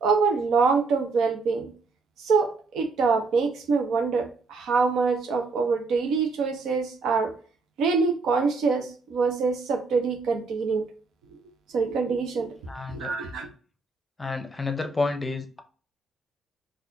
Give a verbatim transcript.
our long term well being. So it uh, makes me wonder how much of our daily choices are really conscious versus subtly continued, sorry, conditioned. And and another point is